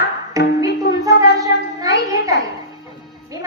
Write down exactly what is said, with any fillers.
मी तुमचं दर्शन नाही घेत आहे.